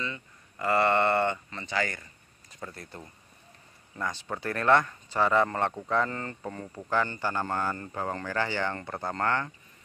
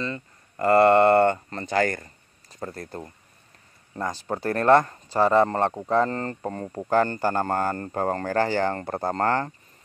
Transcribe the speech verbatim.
uh, mencair seperti itu. Nah, seperti inilah cara melakukan pemupukan tanaman bawang merah yang pertama.